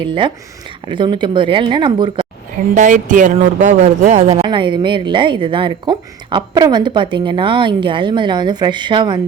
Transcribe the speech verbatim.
இல்லை. அது தொண்ணூற்றி ஒம்பது ரியால்னா நம்ம ஊருக்கு ரெண்டாயிரத்தி இரநூறுபா வருது. அதனால் நான் எதுவுமே இல்லை, இதுதான் இருக்கும். அப்புறம் வந்து பார்த்திங்கன்னா இங்கே அல் மதீனா வந்து ஃப்ரெஷ்ஷாக வந்து